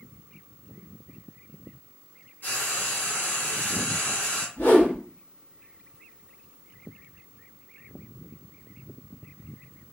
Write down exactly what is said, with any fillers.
(no speech)